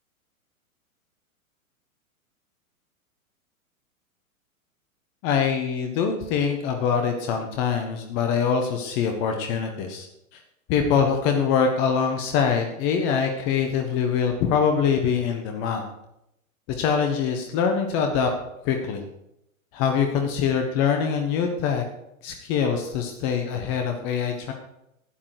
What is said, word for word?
I do think about it sometimes, but I also see opportunities. People who can work alongside A I creatively will probably be in demand. The challenge is learning to adapt quickly. Have you considered learning a new tech skills to stay ahead of A I trends?